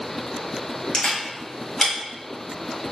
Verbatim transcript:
(no speech)